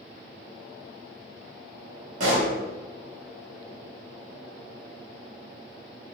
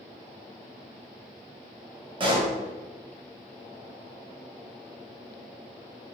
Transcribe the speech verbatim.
(no speech)